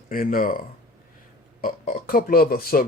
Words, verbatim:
and uh, a, a couple other subjects.